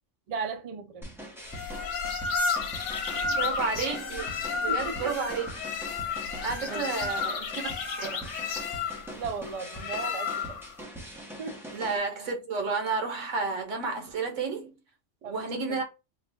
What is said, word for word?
جعلتني مجرم. برافو عليك بجد، برافو عليك. على فكرة مش كده. لا والله ده على قد كده. لا كسبت والله. انا هروح اجمع اسئلة تاني وهنيجي نلعب